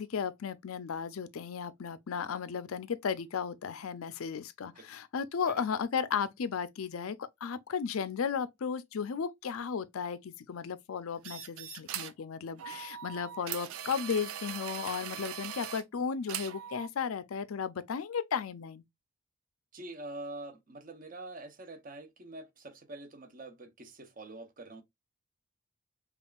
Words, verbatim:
के अपने-अपने अंदाज़ होते हैं या अपना-अपना अ, मतलब बताने का तरीका होता है मैसेजेस का। अ, तो अ, अगर आपकी बात की जाए तो आपका जनरल अप्रोच जो है वो क्या होता है किसी को मतलब फ़ॉलो अप मैसेजेस लिखने के मतलब मतलब फ़ॉलो अप कब भेजते हो और मतलब होता है ना कि आपका टोन जो है वो कैसा रहता है? थोड़ा बताएँगे टाइमलाइन? जी अ, मतलब मेरा ऐसा रहता है कि मैं सबसे पहले तो मतलब किससे फ़ॉलो अप कर रहा हूँ।